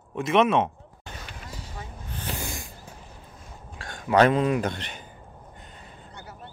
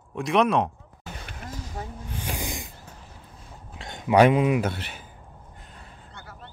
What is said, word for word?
어디 갔노? 많이 먹는다 그래.